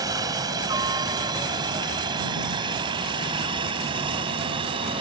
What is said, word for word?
(no speech)